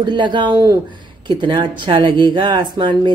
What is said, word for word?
लगाऊं, कितना अच्छा लगेगा आसमान में।